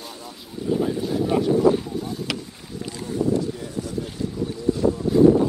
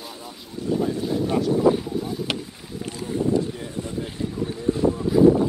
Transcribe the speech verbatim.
like that, so we've just made a bit of grass gravel for that. And we'll just get and then they can come in here as well.